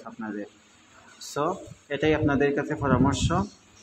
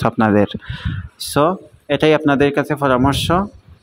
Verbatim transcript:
আপনাদের। সো এটাই আপনাদের কাছে পরামর্শ।